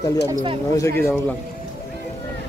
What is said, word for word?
Kita lihat nih, langsung kita pulang.